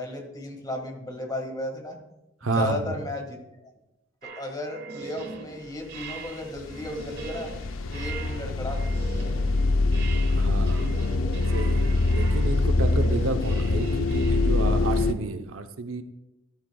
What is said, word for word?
पहले तीन सलामी बल्लेबाजी की वजह से ना ज्यादातर मैच जीते। तो अगर प्लेऑफ में ये तीनों को अगर जल्दी आउट कर दिया तो एक मिनट खड़ा कर लेकिन इनको टक्कर देगा कौन? जो आरसीबी है, आरसीबी